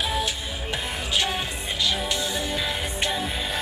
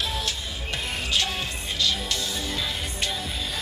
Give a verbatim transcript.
(no speech)